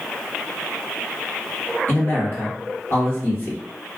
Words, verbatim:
In America, all is easy.